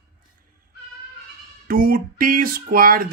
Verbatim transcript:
to T square